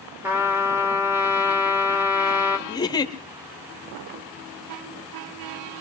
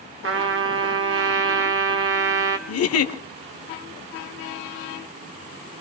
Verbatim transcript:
(no speech)